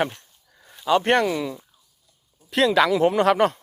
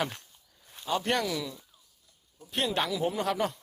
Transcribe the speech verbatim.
เอาเพียงเพียงดังผมนะครับเนาะ